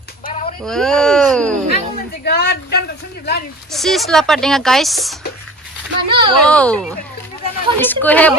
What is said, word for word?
Wow. Sis lapad nga guys. Wow. Isku hebo.